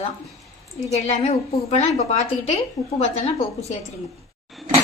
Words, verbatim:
இதுக்கு எல்லாமே உப்பு உப்பெல்லாம் இப்போ பார்த்துக்கிட்டு உப்பு பார்த்தோன்னா இப்போ உப்பு சேர்த்துருங்க.